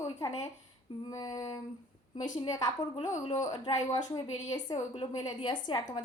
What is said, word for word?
ওইখানে মেশিনের কাপড়গুলো ওইগুলো ড্রাই ওয়াশ হয়ে বেরিয়ে এসছে, ওইগুলো মেলে দিয়ে আসছি আর তোমাদের